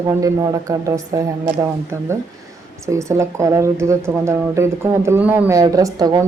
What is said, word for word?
ತೊಗೊಂಡು ನೋಡೋಕೆ ಡ್ರೆಸ್ ಹೆಂಗದಾವ ಅಂತಂದು. ಸೊ ಈ ಸಲ ಕಾಲರ್ ಇದ್ದಿದ್ದು ತೊಗೊಂಡ ನೋಡ್ರಿ. ಇದಕ್ಕೂ ಮೊದಲು ಒಮ್ಮೆ ಡ್ರೆಸ್ ತೊಗೊಂಡು